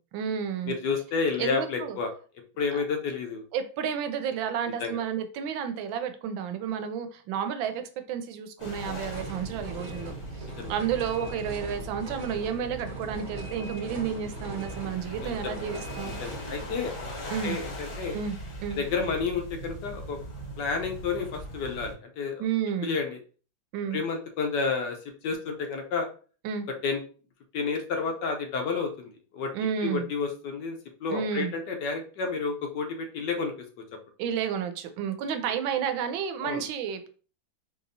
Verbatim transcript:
హ్మ్. మీరు చూస్తే ఎల్ ఎందుకు? గ్యాప్‌లెక్కువ. ఆహ్, ఎప్పుడేమైద్దో తెలీదు. ఎప్పుడేమైద్దో తెలీదు. అలాంటి అసలు నిజంగా. మన నెత్తి మీద అంత ఎలా పెట్టుకుంటామండి? ఇప్పుడు మనము నార్మల్ లైఫ్ ఎక్స్‌పెక్టెన్సీ చూసుకున్న యాభై అరవై సంవత్సరాలు ఈ రోజుల్లో. నిజమే. అందులో ఒక ఇరవై ఇరవై ఐదు సంవత్సరాలు మనం ఈఎంఐలే కట్టుకోవడానికెళ్తే ఇంక మిగిలింది ఏం చేస్తామండి? అసలు మన జీవితం ఎలా నిజమే. జీవిస్తాం? నిజంగా. అయితే, అంటే హ్మ్. ఏంటంటే, హ్మ్. మీ హ్మ్. దగ్గర మనీ ఉంటే గనుక ఒక ప్లానింగ్‌తోని ఫస్ట్ వెళ్ళాలి. అంటే ఒక స్కిప్ హ్మ్. చేయండి. హ్మ్. ఎవ్రీ మంత్ కొంత షిఫ్ట్ చేస్తుంటే గనక హ్మ్. ఒక పది, పదిహేను ఇయర్స్ తర్వాత అది డబుల్ అవుతుంది. వడ్డీకి హ్మ్. వడ్డీ వస్తుంది. సిప్‌లో హ్మ్. అప్పుడేంటంటే డైరెక్ట్‌గా మీరు ఒక కోటి పెట్టి ఇల్లే కొనుక్కేసుకోవచ్చు అప్పుడు. ఇల్లే కొనొచ్చు. హ్మ్. కొంచెం టైం అయినా గాని అవును. మంచి